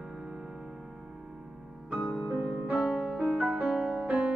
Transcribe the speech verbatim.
(no speech)